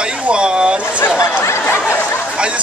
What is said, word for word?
I watch. I just